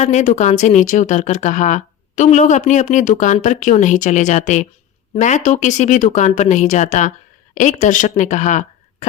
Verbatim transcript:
ने दुकान से नीचे उतरकर कहा, तुम लोग अपनी अपनी दुकान पर क्यों नहीं चले जाते? मैं तो किसी भी दुकान पर नहीं जाता, एक दर्शक ने कहा।